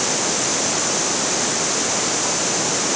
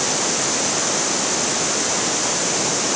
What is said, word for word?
(no speech)